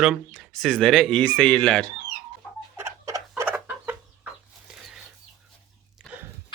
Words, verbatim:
Sizlere iyi seyirler.